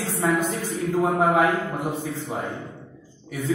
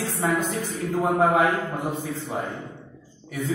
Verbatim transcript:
six minus six into one by Y मतलब six Y